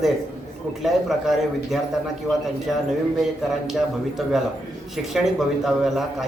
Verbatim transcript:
कुठल्याही प्रकारे विद्यार्थ्यांना किंवा त्यांच्या नवीन बेकरांच्या भवितव्याला शैक्षणिक भवितव्याला काही